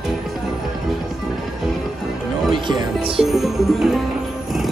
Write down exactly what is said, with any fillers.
No, we can't.